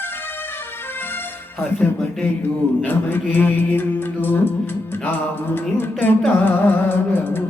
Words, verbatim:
ಹಸಬಡೆಯು ನಮಗೆ ಎಂದು ನಾವು ನಿಂತ ತಾರವು